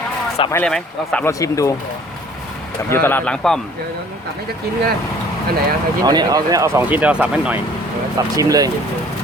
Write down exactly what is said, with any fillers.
สับให้เลยไหมลองสับเราชิมดูอยู่ตลาดหลังป้อมเดี๋ยวเราสับให้จะกินเลยอันไหนอ่ะเอาเนี่ยเอาเนี่ยเอาสองชิ้นเราสับให้หน่อยสับชิมเลย